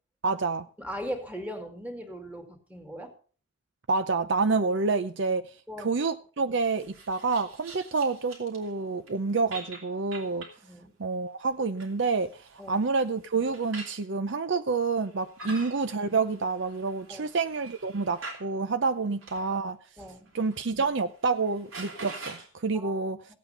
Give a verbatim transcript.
맞아. 아예 관련 없는 일로 바뀐 거야? 맞아. 나는 원래 이제 와, 교육 쪽에 있다가 컴퓨터 쪽으로 옮겨가지고, 응. 어, 하고 있는데, 어, 아무래도 교육은 지금 한국은 막 인구 절벽이다, 막 이러고 어, 출생률도 너무 낮고 하다 보니까 어. 좀 비전이 없다고 느꼈어. 그리고